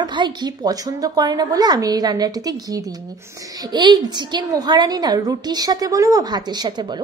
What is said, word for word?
ভাই ঘি পছন্দ করে না বলে আমি এই রান্নাটিতে ঘি দিইনি। এই চিকেন মহারানি না রুটির সাথে বলো বা ভাতের সাথে বলো